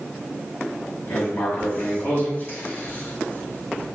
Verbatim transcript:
And mark opening and closing.